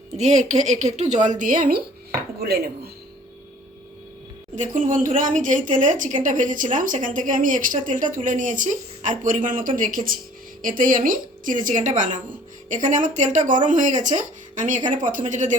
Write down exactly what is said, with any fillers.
দিয়ে একে একে একটু জল দিয়ে আমি গুলে নেব। দেখুন বন্ধুরা, আমি যেই তেলে চিকেনটা ভেজেছিলাম সেখান থেকে আমি এক্সট্রা তেলটা তুলে নিয়েছি আর পরিমাণ মতন রেখেছি। এতেই আমি চিলি চিকেনটা বানাবো। এখানে আমার তেলটা গরম হয়ে গেছে। আমি এখানে প্রথমে যেটা